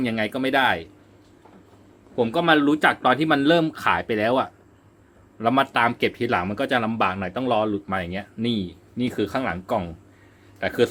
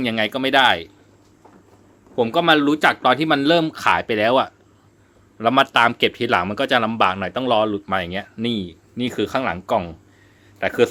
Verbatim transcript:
ยังไงก็ไม่ได้ผมก็มารู้จักตอนที่มันเริ่มขายไปแล้วอะแล้วมาตามเก็บทีหลังมันก็จะลำบากหน่อยต้องรอหลุดมาอย่างเงี้ยนี่นี่คือข้างหลังกล่องแต่คือ